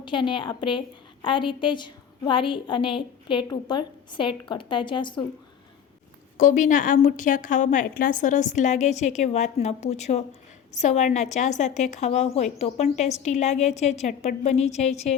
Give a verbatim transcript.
મુઠિયાને આપણે આ રીતે જ વારી અને પ્લેટ ઉપર સેટ કરતા જઈશું। કોબીના આ મુઠિયા ખાવામાં એટલા સરસ લાગે છે કે વાત ન પૂછો। સવારના ચા સાથે ખાવા હોય તો પણ ટેસ્ટી લાગે છે, ઝટપટ બની જાય છે।